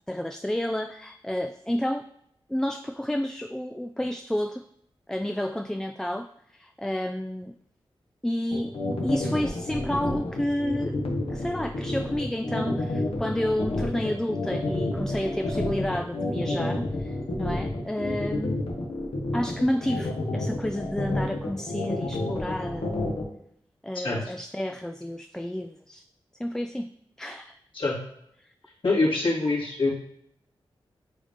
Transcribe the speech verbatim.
Serra da Estrela. Uh, então, nós percorremos o, o país todo, a nível continental, um, e isso foi sempre algo que, que, sei lá, cresceu comigo. Então, quando eu me tornei adulta e comecei a ter a possibilidade de viajar, não é? Um, acho que mantive essa coisa de andar a conhecer e explorar uh, as terras e os países. Sempre foi assim. Certo. Não, eu percebo isso. Eu,